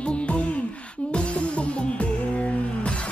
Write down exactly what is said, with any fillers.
boom boom boom boom boom boom boom.